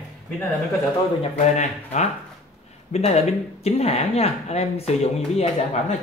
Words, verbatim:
Pin này là bên cơ sở tôi tôi nhập về này đó. Pin này là pin chính hãng nha, anh em sử dụng gì với sản phẩm là